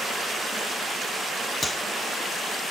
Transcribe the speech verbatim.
(no speech)